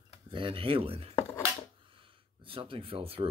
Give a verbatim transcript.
Van Halen. Something fell through.